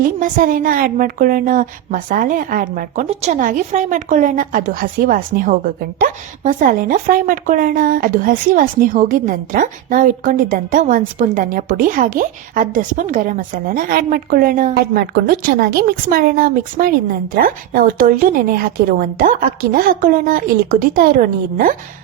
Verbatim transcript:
ಇಲ್ಲಿ ಮಸಾಲೆನ ಆ್ಯಡ್ ಮಾಡ್ಕೊಳ್ಳೋಣ. ಮಸಾಲೆ ಆ್ಯಡ್ ಮಾಡಿಕೊಂಡು ಚೆನ್ನಾಗಿ ಫ್ರೈ ಮಾಡ್ಕೊಳ್ಳೋಣ. ಅದು ಹಸಿ ವಾಸನೆ ಹೋಗೋ ಗಂಟ ಮಸಾಲೆನ ಫ್ರೈ ಮಾಡ್ಕೊಳ್ಳೋಣ. ಅದು ಹಸಿ ವಾಸನೆ ಹೋಗಿದ ನಂತರ ನಾವು ಇಟ್ಕೊಂಡಿದ್ದಂತ ಒಂದ್ ಸ್ಪೂನ್ ಧನಿಯಾ ಪುಡಿ ಹಾಗೆ ಅರ್ಧ ಸ್ಪೂನ್ ಗರಂ ಮಸಾಲೆನ ಆ್ಯಡ್ ಮಾಡ್ಕೊಳ್ಳೋಣ. ಆ್ಯಡ್ ಮಾಡ್ಕೊಂಡು ಚೆನ್ನಾಗಿ ಮಿಕ್ಸ್ ಮಾಡೋಣ. ಮಿಕ್ಸ್ ಮಾಡಿದ ನಂತರ ನಾವು ತೊಳೆದು ನೆನೆ ಹಾಕಿರುವಂತ ಅಕ್ಕಿನ ಹಾಕೊಳ್ಳೋಣ. ಇಲ್ಲಿ ಕುದಿತಾ ಇರೋ ನೀರ್ನ